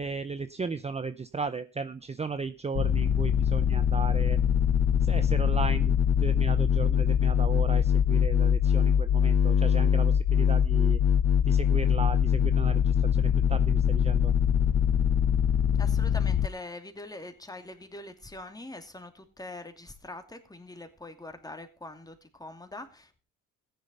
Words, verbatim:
eh, le lezioni sono registrate, cioè non ci sono dei giorni in cui bisogna andare, essere online determinato giorno, determinata ora e seguire le lezioni in quel momento, cioè c'è anche la possibilità di, di seguirla, di seguire una registrazione più tardi, mi stai dicendo? Assolutamente, le video le- c'hai le video lezioni e sono tutte registrate, quindi le puoi guardare quando ti comoda